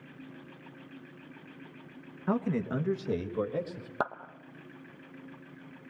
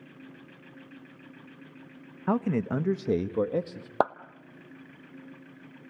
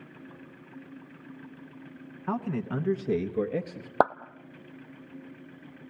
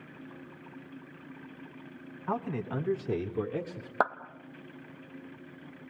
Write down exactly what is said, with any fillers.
How can it undertake or execute?